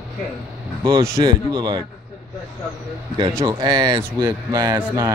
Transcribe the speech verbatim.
Okay. Bullshit. You look like you got your ass whipped last night.